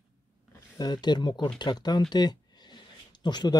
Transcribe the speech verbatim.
termocontractante. Nu știu